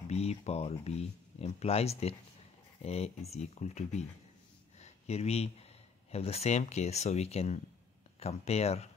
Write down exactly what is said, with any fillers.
b power b implies that a is equal to b. Here we have the same case, so we can compare